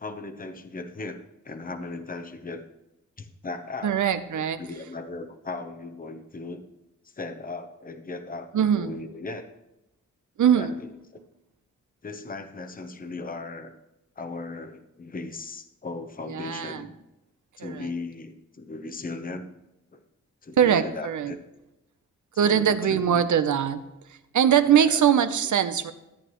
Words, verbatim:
how many times you get hit and how many times you get knocked out. Correct, It right? will be a matter of how you're going to stand up and get up and do Mm-hmm. it again. So I Mm-hmm. think these life lessons really are our base or Yeah, foundation to correct. be to be resilient, to be Correct, correct. adapted, Couldn't to agree more to to that. And that makes so much sense, right?